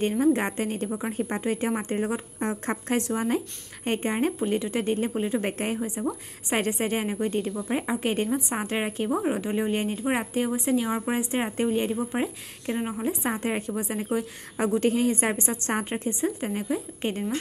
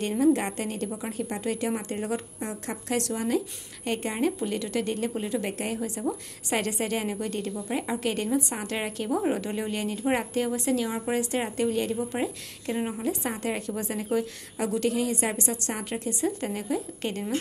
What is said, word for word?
দিনমান গাতে নিদিব কাৰণ শিপাটো এতিয়া মাটিৰ লগত খাপ খাই যোৱা নাই এই কাৰণে পুলিটোতে দিলে পুলিটো বেকাই হৈ যাব সাইডে সাইডে এনেকৈ দি দিব পাৰে আৰু কেইদিনমান ছাতে ৰাখিব ৰদলৈ উলিয়াই নিদিব ৰাতি অৱশ্যে নিয়ৰ পৰা যেতিয়া ৰাতি উলিয়াই দিব পাৰে কিন্তু নহলে ছাতে ৰাখিব যেনেকৈ গুটিখিনি হিচাৰ পিছত ছাত ৰাখিছিল তেনেকৈ কেইদিনমান